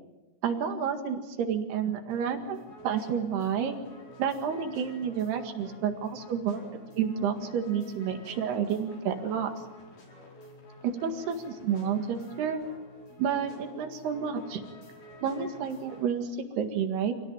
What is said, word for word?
I got lost in the city and a random passerby not only gave me directions but also walked a few blocks with me to make sure I didn't get lost. It was such a small gesture, but it meant so much. Moments like that really stick with you, right?